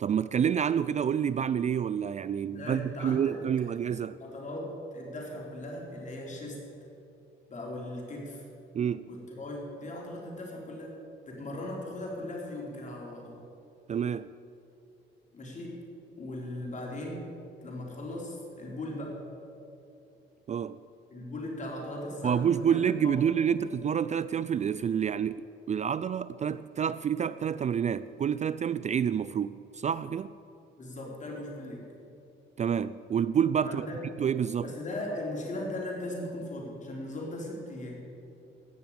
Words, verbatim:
طب ما تكلمني عنه كده، قول لي بعمل ايه، ولا يعني لا بنزل انت كام يوم وكام عندك يوم اجازه؟ عضلات الدفع كلها اللي هي الشيست بقى والكتف امم. والتراي، دي عضلات الدفع كلها بتمرنها، بتاخدها كلها في يوم كده على بعضها. تمام. ماشي. وبعدين لما تخلص البول بقى، اه. البول بتاع العضلات هو بوش الثابته بول زي ليج بيدل ان انت بتتمرن ثلاث ايام في ال في ال يعني العضله ثلاث ثلاث في ثلاث تمرينات، كل ثلاث ايام بتعيد المفروض، صح كده؟ بالظبط، ده البوش بول ليج. تمام. والبول بقى بتبقى تمرينته عندك، ايه بس بالظبط؟ ده المشكله ده لازم تكون فاضي عشان النظام ده ست ايام.